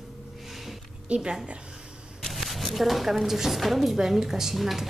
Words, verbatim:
i blender. Dorotka będzie wszystko robić, bo Emilka się na to